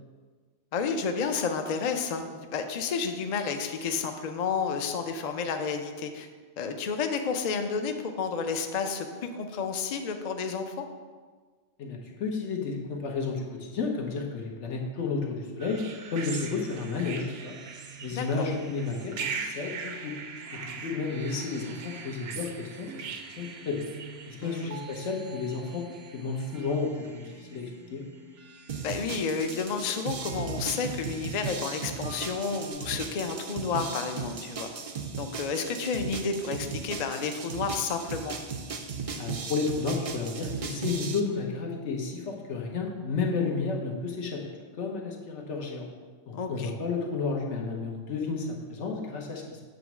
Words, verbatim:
Ah oui, je veux bien, ça m'intéresse, hein. Bah, tu sais, j'ai du mal à expliquer simplement, heu, sans déformer la réalité. Heu, tu aurais des conseils à me donner pour rendre l'espace plus compréhensible pour des enfants? Eh bien, tu peux utiliser des comparaisons du quotidien, comme dire que les planètes tournent autour du Soleil, comme des symboles sur un manège, tu vois. Les D'accord. images ou les maquettes aussi, ça aide beaucoup. Et tu peux même laisser les enfants poser leurs questions, ça fonctionne très bien. Est-ce qu'un sujet spatial que les enfants te demandent souvent ou que tu trouves difficile à expliquer? Bah oui, heu, ils demandent souvent comment on sait que l'univers est en expansion ou ce qu'est un trou noir, par exemple, tu vois? Donc, heu, est-ce que tu as une idée pour expliquer, ben, les trous noirs simplement? Alors, pour les trous noirs, tu peux leur dire que c'est une zone où la gravité est si forte que rien, même la lumière, ne peut s'échapper, tu vois, comme un aspirateur géant. Donc, on ne voit OK. pas le trou noir lui-même, hein, mais on devine sa présence grâce à ce qui se passe.